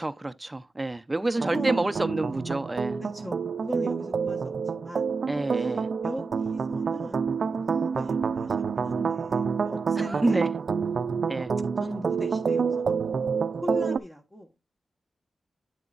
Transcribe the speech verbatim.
그쵸, 그렇죠. 예. 외국에서는 절대 먹을 수 없는 무죠. 예. 그쵸. 그거는 여기서 구할 수 없지만 예예. 여기서는 무가 이렇게 맛이 없는데 네. 멱살에 예. 저는 무 대신에 여기서 콜라비라고